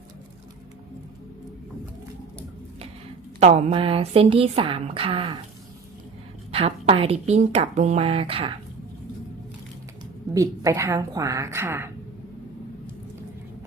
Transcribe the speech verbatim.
ต่อมาเส้นที่สามค่ะพับปลายริบบิ้นกลับลงมาค่ะบิดไปทางขวาค่ะ